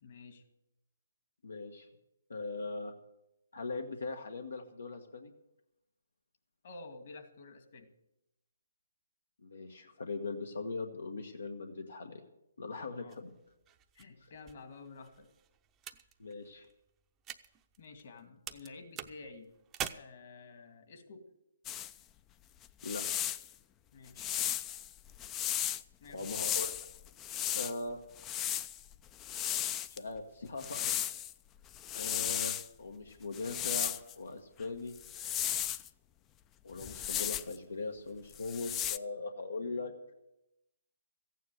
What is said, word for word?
ماشي. ماشي. أه هل اللعيب بتاعي حاليا بيلعب في الدوري الاسباني؟ اه بيلعب في الدوري الاسباني. ماشي. فريق بيلبس ابيض ومش ريال مدريد حاليا. انا بحاول اه اكسب. جمع بقى براحتك. ماشي. ماشي يا عم، اللعيب بتاعي آه اسكو. لا. ماشي. طب ما ماشي. هو آه مش عارف صعب. آه ومش مدافع واسباني، ولو مش موجود في اشبيليه بس هو مش موجود، فهقول لك